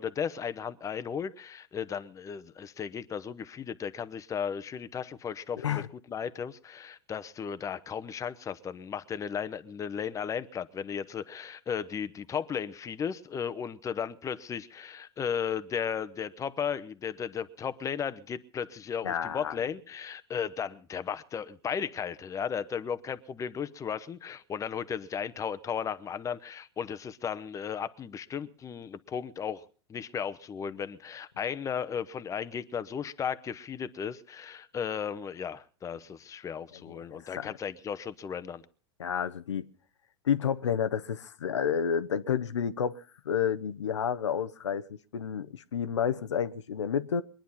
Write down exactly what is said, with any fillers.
das einen, Hand- einholen, äh, dann äh, ist der Gegner so gefeedet, der kann sich da schön die Taschen vollstopfen mit guten Items, dass du da kaum eine Chance hast. Dann macht er eine Lane, eine Lane allein platt. Wenn du jetzt äh, die, die Top-Lane feedest äh, und äh, dann plötzlich äh, der, der Topper, der, der, der Top-Laner geht plötzlich äh, auf die Ja, Bot-Lane, äh, dann der macht da beide kalt. Ja? Der hat da überhaupt kein Problem durchzurushen und dann holt er sich einen Tower, Tower nach dem anderen und es ist dann äh, ab einem bestimmten Punkt auch nicht mehr aufzuholen, wenn einer äh, von einem Gegner so stark gefeedet ist, ähm, ja, da ist es schwer aufzuholen und es, dann kannst du eigentlich auch schon surrendern. ja, also die, die Top-Laner, das ist, äh, da könnte ich mir die Kopf, äh, die, die Haare ausreißen. Ich bin, ich spiele meistens eigentlich in der Mitte.